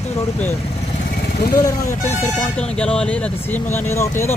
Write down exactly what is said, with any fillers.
ఓడిపోయారు. రెండు వేల ఇరవై నాలుగు ఎట్టయినా సరే పవన్ కళ్యాణ్ గెలవాలి, లేకపోతే సీఎం కానీ ఏదో ఒకటి ఏదో